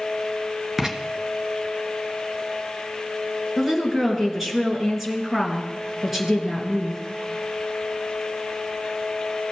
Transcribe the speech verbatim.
The little girl gave a shrill answering cry, but she did not move.